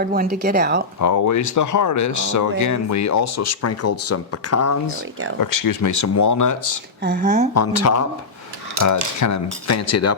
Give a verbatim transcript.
one to get out. Always the hardest. Always. So again, we also sprinkled some pecans. There we go. Excuse me, some walnuts uh-huh. on top. Mm-hmm. uh, to kind of fancy it up